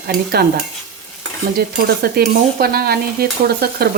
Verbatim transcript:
आणि कांदा, म्हणजे थोडंसं ते मऊपणा आणि हे थोडंसं खरबट